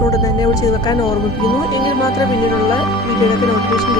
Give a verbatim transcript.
ഉടൻ തന്നെ ചെയ്ത് വെക്കാൻ ഓർമ്മിപ്പിക്കുന്നു. എങ്കിൽ മാത്രമേ പിന്നീടുള്ള വീഡിയോയിലൊക്കെ നോട്ടിഫിക്കേഷൻ